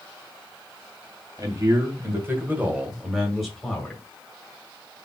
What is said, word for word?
And here, in the thick of it all, a man was plowing.